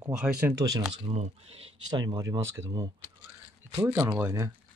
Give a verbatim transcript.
ここが配線通しなんですけども、下にもありますけども、トヨタの場合ね、